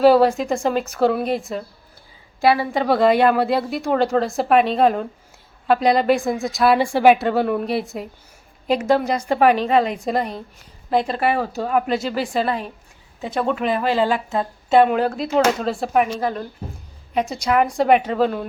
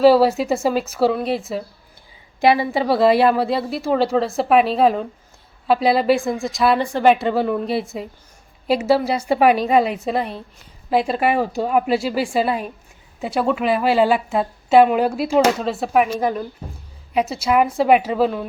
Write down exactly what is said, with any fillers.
व्यवस्थित असं मिक्स करून घ्यायचं। त्यानंतर बघा यामध्ये अगदी थोडं थोडंसं पाणी घालून आपल्याला बेसनचं छान असं बॅटर बनवून घ्यायचं आहे। एकदम जास्त पाणी घालायचं नाही, नाहीतर काय होतं आपलं जे बेसन आहे त्याच्या गुठळ्या व्हायला लागतात। त्यामुळे अगदी थोडं थोडंसं पाणी घालून याचं छानसं बॅटर बनवून